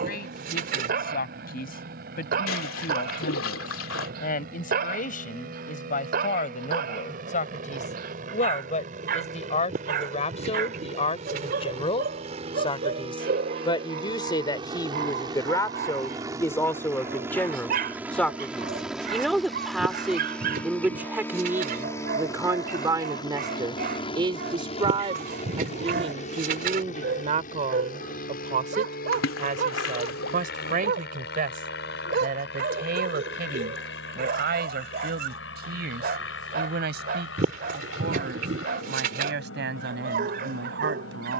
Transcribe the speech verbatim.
great difference, Socrates, between the two alternatives, and inspiration is by far the nobler. Socrates: well, but is the art of the rhapsode the art of the general? Socrates: but you do say that he who is a good rhapsode is also a good general. Socrates: you know the passage in which Hecamede, the concubine of Nestor, is described as bringing to the wounded Machaon a posset, as he said, must frankly confess that at the tale of pity my eyes are filled with tears, and when I speak of horrors my hair stands on end and my heart throbs.